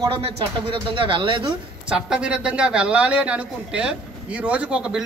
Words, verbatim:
కూడా మేము చట్టవిరుద్ధంగా వెళ్ళలేదు. చట్టవిరుద్ధంగా వెళ్ళాలి అని అనుకుంటే ఈ రోజుకు ఒక బిల్డింగ్